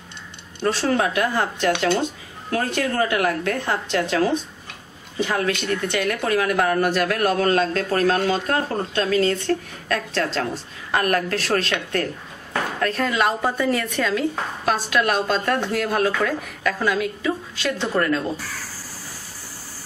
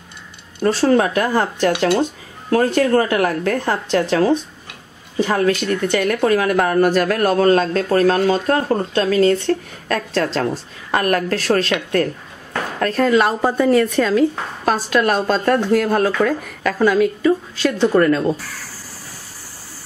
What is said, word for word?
রসুন বাটা হাফ চা চামচ, মরিচের গুঁড়াটা লাগবে হাফ চা চামচ, ঝাল বেশি দিতে চাইলে পরিমাণে বাড়ানো যাবে। লবণ লাগবে পরিমাণ মতো, আর হলুদটা আমি নিয়েছি এক চা চামচ, আর লাগবে সরিষার তেল। আর এখানে লাউ পাতা নিয়েছি আমি পাঁচটা লাউ পাতা, ধুয়ে ভালো করে এখন আমি একটু সেদ্ধ করে নেব।